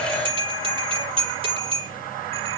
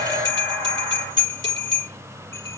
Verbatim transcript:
(no speech)